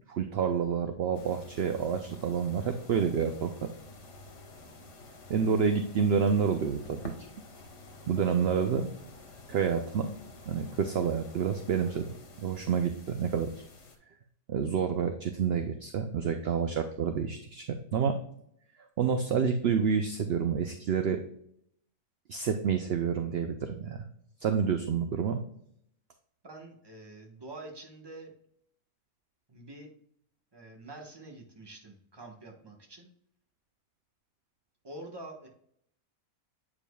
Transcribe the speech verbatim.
Full tarlalar, bağ, bahçe, ağaçlık alanlar hep böyle bir airportta. Ben de oraya gittiğim dönemler oluyordu tabii ki. Bu dönemlerde köy hayatına, hani kırsal hayatı biraz benimsedim. Hoşuma gitti. Ne kadar zor ve çetin de geçse, özellikle hava şartları değiştikçe. Ama o nostaljik duyguyu hissediyorum. O eskileri hissetmeyi seviyorum diyebilirim ya. Sen ne diyorsun bu duruma? Ben e, doğa içinde bir e, Mersin'e gitmiştim kamp yapmak için. Orada